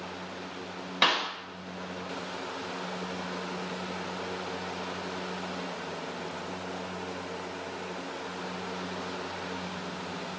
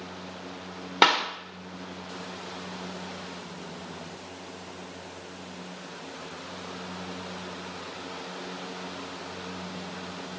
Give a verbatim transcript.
(no speech)